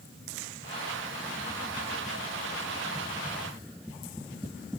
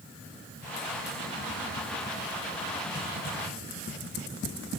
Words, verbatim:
(no speech)